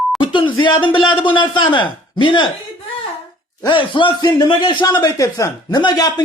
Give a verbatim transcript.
Butun Ziyodim biladi bu narsani. Meni Ey, Iflos, sen nimaga ishonib aytyapsan? Nima gaping?